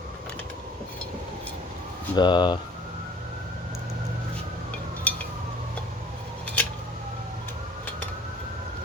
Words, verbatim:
the